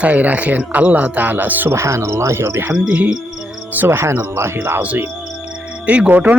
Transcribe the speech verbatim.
মাথায় রাখেন আল্লাহ তাআলা সুবহানাল্লাহি ওয়া বিহামদিহি সুবহানাল্লাহিল আযীম। এই ঘটনা